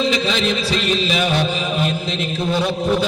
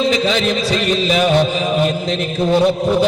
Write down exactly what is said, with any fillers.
കാര്യം ചെയ്യില്ല എന്നെനിക്ക് ഉറപ്പുത